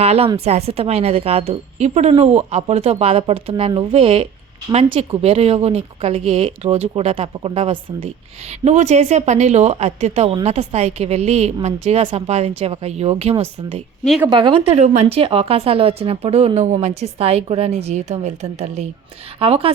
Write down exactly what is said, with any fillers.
కాలం శాశ్వతమైనది కాదు. ఇప్పుడు నువ్వు అప్పులతో బాధపడుతున్న నువ్వే మంచి కుబేరయోగం నీకు కలిగే రోజు కూడా తప్పకుండా వస్తుంది. నువ్వు చేసే పనిలో అత్యంత ఉన్నత స్థాయికి వెళ్ళి మంచిగా సంపాదించే ఒక యోగ్యం వస్తుంది. నీకు భగవంతుడు మంచి అవకాశాలు వచ్చినప్పుడు నువ్వు మంచి స్థాయికి కూడా నీ జీవితం వెళ్తుంది తల్లి. అవకాశం